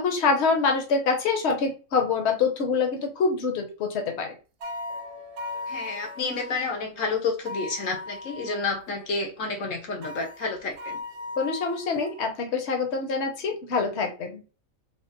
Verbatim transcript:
তখন সাধারণ মানুষদের কাছে সঠিক খবর বা তথ্যগুলো কিন্তু খুব দ্রুত পৌঁছাতে পারে। হ্যাঁ, আপনি এ ব্যাপারে অনেক ভালো তথ্য দিয়েছেন আপনাকে। এজন্য আপনাকে অনেক, অনেক ধন্যবাদ। ভালো থাকবেন। কোনো সমস্যা নেই। আপনাকেও স্বাগতম জানাচ্ছি। ভালো থাকবেন।